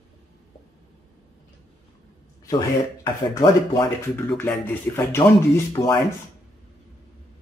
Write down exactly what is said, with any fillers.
So here, if I draw the point, it will look like this. If I join these points,